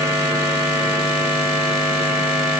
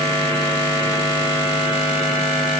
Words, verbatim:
(no speech)